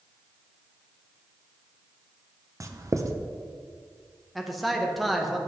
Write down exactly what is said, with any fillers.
At the sight of Taj, what